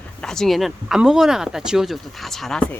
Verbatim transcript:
나중에는 아무거나 갖다 지워줘도 다 잘하세요.